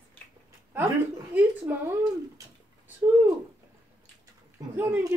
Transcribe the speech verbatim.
I'll eat mom too. You don't even get